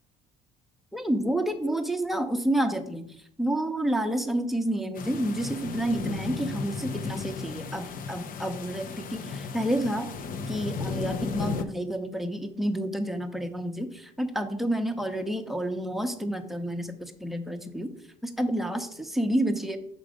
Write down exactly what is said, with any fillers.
नहीं वो देख, वो चीज ना उसमें आ जाती है। वो लालच वाली चीज नहीं है मुझे मुझे सिर्फ इतना इतना है कि हमें सिर्फ इतना से चाहिए। अब अब अब मतलब क्योंकि पहले था कि अरे यार इतना पढ़ाई करनी पड़ेगी, इतनी दूर तक जाना पड़ेगा मुझे। बट अभी तो मैंने ऑलरेडी ऑलमोस्ट मतलब मैंने सब कुछ क्लियर कर चुकी हूँ। बस अब लास्ट सीढ़ी बची है।